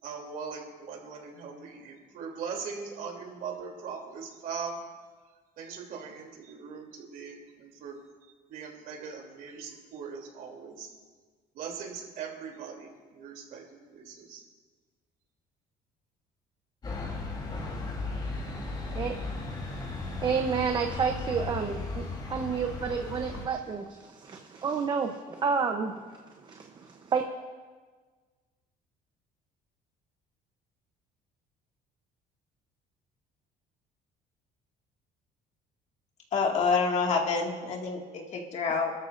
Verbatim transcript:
uh, while everyone doing healthy. For blessings on you, Mother Prophetess Pam. Thanks for coming into the room today and for being a mega, a major support as always. Blessings, everybody, in your respective places. Hey. Amen. I tried to um, unmute, but it wouldn't let me. Oh no. Um. I Uh oh, I don't know what happened. I think it kicked her out.